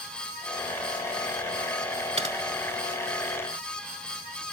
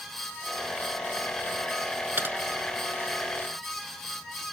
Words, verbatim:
(no speech)